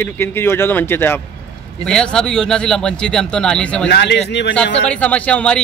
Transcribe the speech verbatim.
किन की योजना से वंचित है आप? भैया सब योजना से वंचित है हम तो, नाली से वंचित है। सबसे बड़ी समस्या हमारी